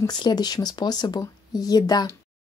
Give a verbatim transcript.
к следующему способу – еда.